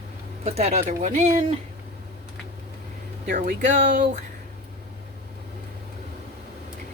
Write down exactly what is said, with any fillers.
Put that other one in. There we go.